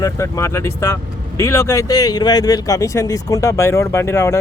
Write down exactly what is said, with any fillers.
మాట్లాడిస్తా. డీలోకి అయితే ఇరవై ఐదు వేలు కమిషన్ తీసుకుంటా బై రోడ్ బండి రావడం